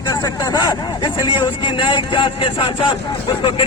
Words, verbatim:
कर सकता था, इसलिए उसकी न्यायिक जांच के साथ साथ उसको